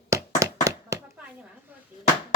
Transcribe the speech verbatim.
Không có phai nhưng mà nó có chịu được.